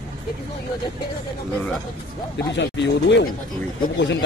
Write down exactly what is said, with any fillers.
Jadi soal yo jadi ada nama. Jadi soal yo dua, yo bukan